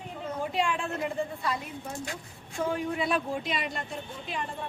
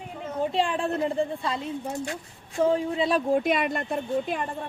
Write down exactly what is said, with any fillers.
ಗೋಟಿ ಆಡೋದು ನಡೆದದ ಸಾಲಿಂದ ಬಂದು. ಸೊ ಇವರೆಲ್ಲ ಗೋಟಿ ಆಡ್ಲತ್ತಾರ. ಗೋಟಿ ಆಡೋದ್ರ